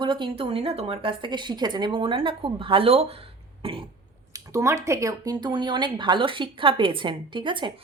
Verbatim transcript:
গুলো কিন্তু উনি না তোমার কাছ থেকে শিখেছেন এবং ওনার না খুব ভালো, তোমার থেকেও কিন্তু উনি অনেক ভালো শিক্ষা পেয়েছেন, ঠিক আছে।